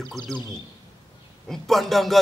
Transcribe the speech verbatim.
kudumu. Mpandanga